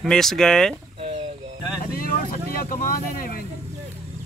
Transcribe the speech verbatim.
Miss गए।